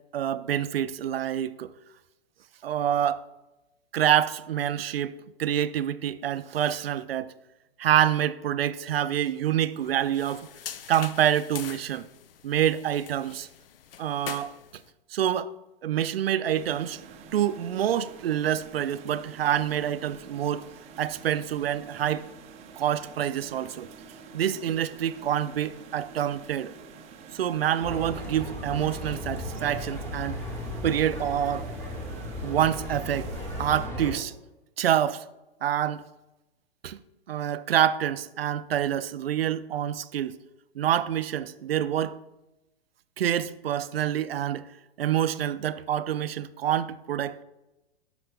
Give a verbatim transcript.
uh, benefits like uh, craftsmanship, creativity, and personal touch. Handmade products have a unique value of compared to machine made items. Uh, so machine made items to most less prices, but handmade items more expensive and high cost prices also. This industry can't be attempted. So manual work gives emotional satisfaction and period or once affect artists, chefs, and uh, crafters and tailors real on skills, not missions. Their work cares personally and emotional that automation can't protect